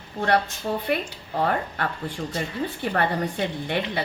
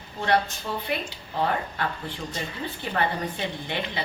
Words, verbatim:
पूरा परफेक्ट। और आपको शो करती हूँ। उसके बाद हम इसे लेड